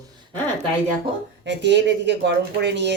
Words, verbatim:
হ্যাঁ, তাই দেখো তেল এদিকে গরম করে নিয়ে